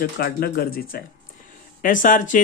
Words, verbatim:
काढणं गरजेचं आहे. एस आरचे